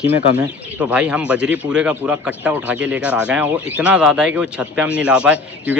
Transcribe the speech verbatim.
में कम है। तो भाई हम बजरी पूरे का पूरा कट्टा उठा के लेकर आ गए हैं। वो इतना ज़्यादा है कि वो छत पे हम नहीं ला पाए क्योंकि